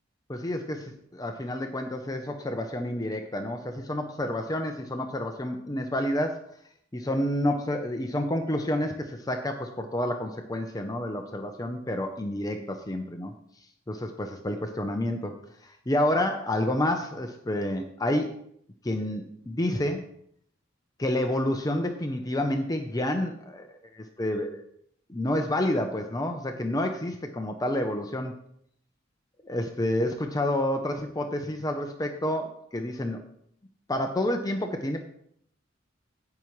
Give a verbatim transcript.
Pues sí, es que es- al final de cuentas es observación indirecta, ¿no? O sea, sí son observaciones y son observaciones válidas y son, obse- y son conclusiones que se saca pues por toda la consecuencia, ¿no? De la observación, pero indirecta siempre, ¿no? Entonces, pues está el cuestionamiento. Y ahora, algo más, este, hay quien dice que la evolución definitivamente ya, n- este, no es válida, pues, ¿no? O sea, que no existe como tal la evolución. Este, he escuchado otras hipótesis al respecto que dicen, para todo el tiempo que tiene